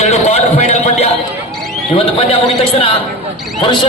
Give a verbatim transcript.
ಎರಡು quarter final ಪಂದ್ಯ. ಇವತ್ತು ಪಂದ್ಯ ಮುಗಿದ ತಕ್ಷಣ ಪುರುಷ